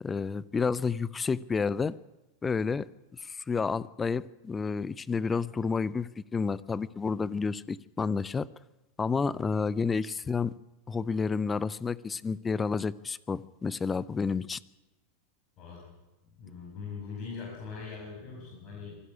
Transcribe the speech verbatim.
Ee, biraz da yüksek bir yerde böyle suya atlayıp e, içinde biraz durma gibi bir fikrim var. Tabii ki burada biliyorsun ekipman da şart. Ama e, gene ekstrem hobilerimin arasında kesinlikle yer alacak bir spor. Mesela bu benim için. Aa, bunu, bunu deyince aklıma ne geldi biliyor musun? Hani